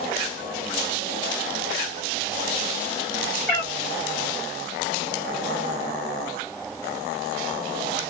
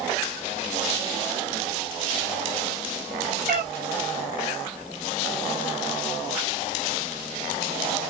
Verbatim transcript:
(no speech)